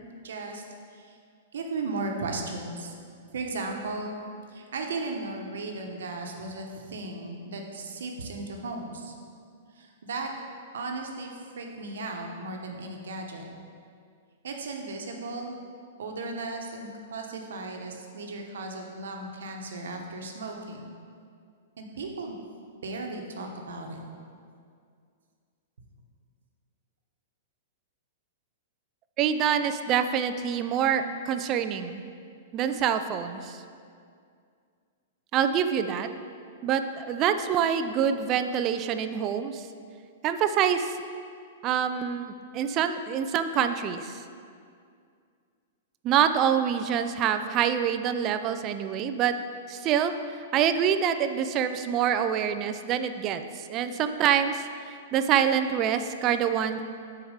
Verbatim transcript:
just give me more questions. For example, I didn't know radon gas was a thing that seeps into homes. That honestly freaked me out more than any gadget. It's invisible, odorless, and classified as major cause of lung cancer after smoking, and people barely talk about it. Radon is definitely more concerning than cell phones. I'll give you that. But that's why good ventilation in homes emphasize um, in some in some countries. Not all regions have high radon levels anyway, but still, I agree that it deserves more awareness than it gets. And sometimes the silent risks are the one.